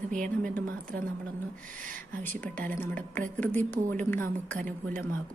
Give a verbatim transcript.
അത് വേണമെന്ന് മാത്രം നമ്മളൊന്ന് ആവശ്യപ്പെട്ടാൽ നമ്മുടെ പ്രകൃതി പോലും നമുക്ക് അനുകൂലമാകും.